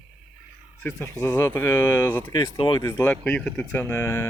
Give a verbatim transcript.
Звісно, що за, за, за такий ставок десь далеко їхати це не,